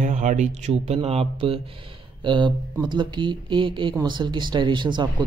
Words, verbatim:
Hardy चूपन आप आ, मतलब कि एक एक मसल की स्टायरेशंस आपको